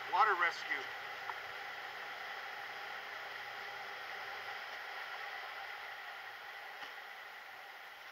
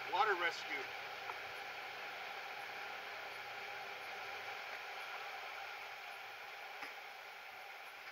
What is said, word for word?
Water rescue.